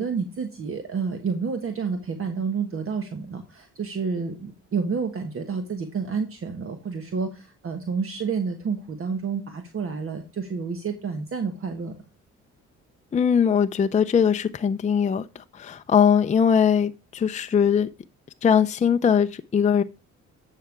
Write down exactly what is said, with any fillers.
觉得你自己，呃，有没有在这样的陪伴当中得到什么呢？就是有没有感觉到自己更安全了，或者说，呃，从失恋的痛苦当中拔出来了，就是有一些短暂的快乐呢？嗯，我觉得这个是肯定有的。嗯，因为就是这样新的这一个人